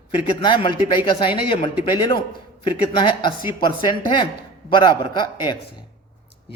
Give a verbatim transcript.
फिर कितना है, मल्टीप्लाई का साइन है, ये मल्टीप्लाई ले लो, फिर कितना है अस्सी परसेंट है बराबर का एक्स है।